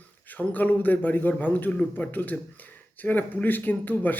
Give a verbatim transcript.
সংখ্যালঘুদের বাড়িঘর ভাঙচুর লুটপাট চলছে, সেখানে পুলিশ কিন্তু বা